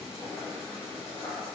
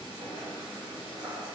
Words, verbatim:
(no speech)